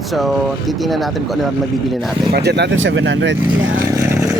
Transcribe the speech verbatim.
So, titingnan natin kung ano natin mabibili natin. Budget natin seven hundred. Yeah.